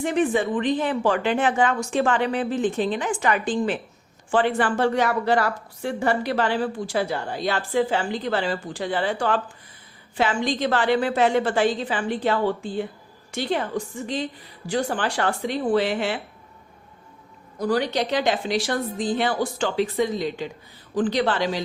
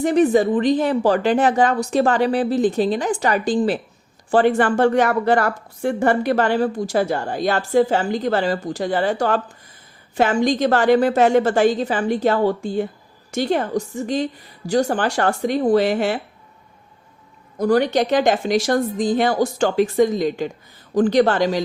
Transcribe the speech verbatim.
चीज़ें भी ज़रूरी है, इंपॉर्टेंट है। अगर आप उसके बारे में भी लिखेंगे ना स्टार्टिंग में, फॉर एग्जाम्पल आप अगर आपसे धर्म के बारे में पूछा जा रहा है या आपसे फैमिली के बारे में पूछा जा रहा है, तो आप फैमिली के बारे में पहले बताइए कि फैमिली क्या होती है, ठीक है। उसकी जो समाजशास्त्री हुए हैं उन्होंने क्या क्या डेफिनेशंस दी हैं उस टॉपिक से रिलेटेड, उनके बारे में